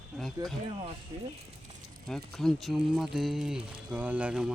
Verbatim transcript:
একখান চুম্মা দে গলার